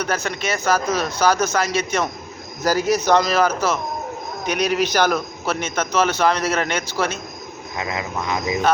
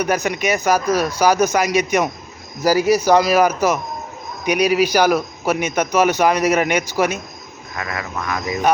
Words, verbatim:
దర్శనకే సాధు సాధు సాంగత్యం జరిగి స్వామివారితో తెలియని విషయాలు కొన్ని తత్వాలు స్వామి దగ్గర నేర్చుకొని హర హర మహాదేవ్.